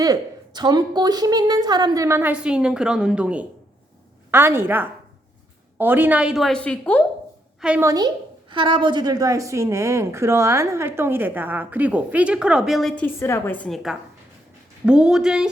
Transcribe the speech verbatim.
젊고 힘있는 사람들만 할 수 있는 그런 운동이 아니라 어린아이도 할 수 있고 할머니, 할아버지들도 할 수 있는 그러한 활동이 되다. 그리고 physical abilities라고 했으니까 모든